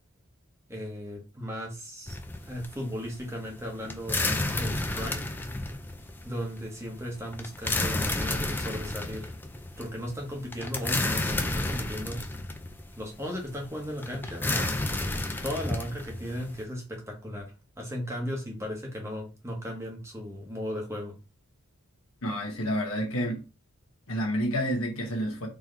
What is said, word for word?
eh, más eh, futbolísticamente hablando, el Prime, donde siempre están buscando la manera de sobresalir, porque no están compitiendo once, están compitiendo los once que están jugando en la cancha, toda la banca que tienen, que es espectacular. Hacen cambios y parece que no, no cambian su modo de juego. No, sí, la verdad es que el América desde que se les fue